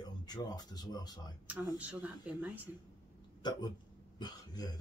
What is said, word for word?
on draft as well, so I'm sure that'd be amazing. That would, yeah.